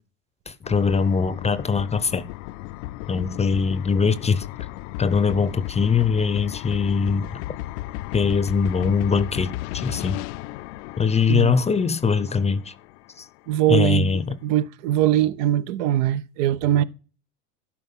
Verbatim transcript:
Programou pra tomar café. Então foi divertido. Cada um levou um pouquinho e a gente fez um bom banquete, assim. Mas de geral foi isso, basicamente. Vôlei, É, mui- vôlei é muito bom, né? Eu também.